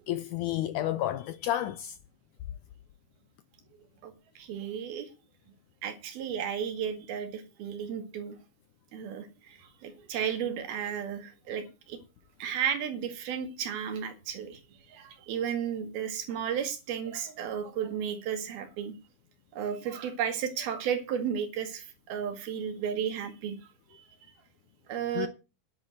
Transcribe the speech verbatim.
if we ever got the chance. Okay. Actually, I get that feeling too. Uh, like childhood, uh, like it had a different charm actually. Even the smallest things uh, could make us happy. Uh, fifty paisa chocolate could make us uh, feel very happy. Uh,